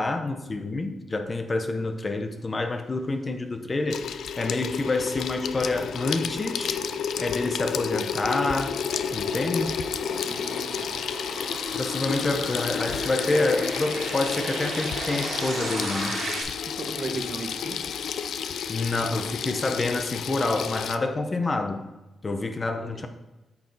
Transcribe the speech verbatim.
tá no filme, já tem, apareceu ali no trailer e tudo mais, mas pelo que eu entendi do trailer, é meio que vai ser uma história antes é dele se aposentar, entende? Possivelmente a gente vai ter, pode ser que até tenha a esposa dele, não. Vai ter Não, eu fiquei sabendo assim por alto, mas nada confirmado. Eu vi que nada, não tinha